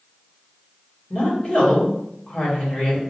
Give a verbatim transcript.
"Not ill?" cried Henriette.